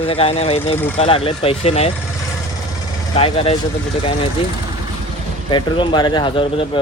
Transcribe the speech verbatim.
काय नाही माहिती नाही, भूका लागलेत, पैसे नाहीत, काय करायचं तर कुठे काय माहिती. पेट्रोल पण भरायचं हजार रुपयाचं